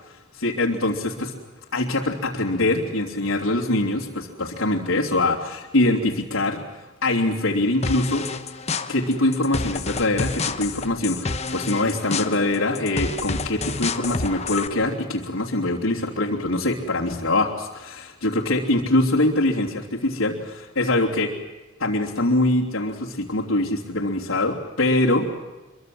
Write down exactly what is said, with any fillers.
Sí, entonces pues hay que ap- aprender y enseñarle a los niños, pues básicamente eso, a identificar, a inferir incluso qué tipo de información es verdadera, qué tipo de información pues no es tan verdadera, eh, con qué tipo de información me puedo quedar y qué información voy a utilizar, por ejemplo, no sé, para mis trabajos. Yo creo que incluso la inteligencia artificial es algo que también está muy, llamémoslo así, como tú dijiste, demonizado, pero